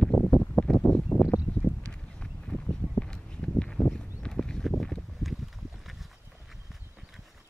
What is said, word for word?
(no speech)